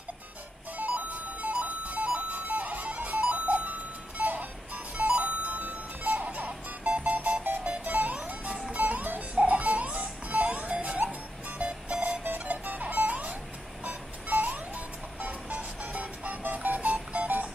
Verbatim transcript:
(no speech)